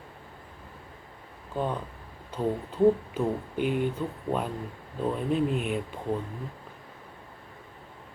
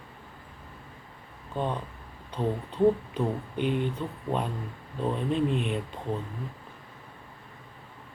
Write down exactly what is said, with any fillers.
ก็ถูกทุบถูกตีทุกวันโดยไม่มีเหตุผล